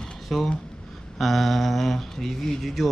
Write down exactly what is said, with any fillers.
So uh, review jujur